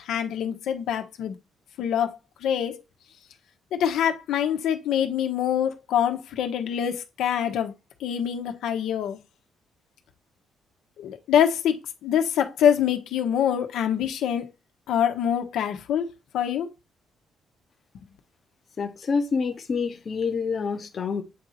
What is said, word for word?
handling setbacks with full of grace. That ha- mindset made me more confident and less scared of aiming higher. Does six, this success make you more ambition or more careful for you? Success makes me feel uh, strong,